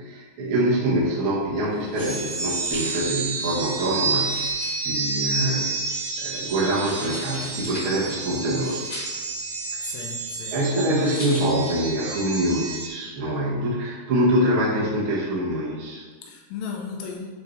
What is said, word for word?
Io distingo solo opinião que estereotipos, non utilizzate di forma autonoma di eh, guardare sulle case, tipo stereotipi contenuti. Sim, sim. É stereotipos que envolvem reuniões, não é? Tu, tu no teu trabalho tens muitas reuniões? Não, não tenho.